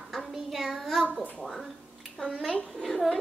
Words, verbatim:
Ông đi ra gốc của con mấy thứ